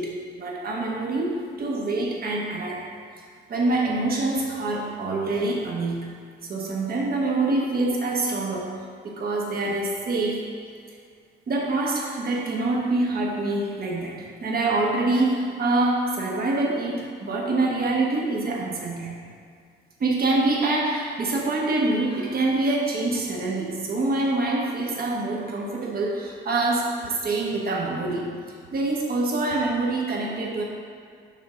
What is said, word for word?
but I am ready to wait and adapt when my emotions are already awake. So sometimes the memory feels as stronger because they are safe the past that cannot be hurt me like that and I already uh, survived it but in a reality is an uncertain. It can be a disappointed me, it can be a change suddenly. So my mind feels a more comfortable uh, staying with a memory. There is also a memory connected to